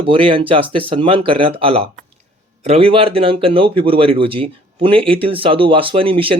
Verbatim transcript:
भोरे यांच्या हस्ते सन्मान करण्यात आला। रविवार दिनांक नऊ फेब्रुवारी रोजी पुणे येथील साधू वासवानी मिशन